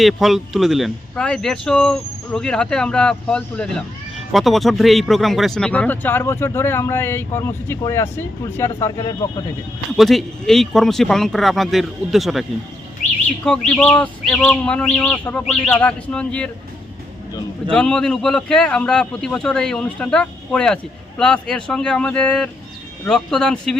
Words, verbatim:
এই ফল তুলে দিলেন? প্রায় দেড়শো রোগীর হাতে আমরা ফল তুলে দিলাম। কত বছর ধরে এই প্রোগ্রাম করেছেন আপনারা? গত চার বছর ধরে আমরা এই কর্মসূচি করে আসছি তুলসীহাটা সার্কেলের পক্ষ থেকে। বলছি এই কর্মসূচি পালন করার আপনাদের উদ্দেশ্যটা কি? শিক্ষক দিবস এবং মাননীয় সর্বপল্লী রাধাকৃষ্ণনজির জন্মদিন উপলক্ষে আমরা প্রতি বছর এই অনুষ্ঠানটা করে আছি। প্লাস এর সঙ্গে আমাদের রক্তদান শিবির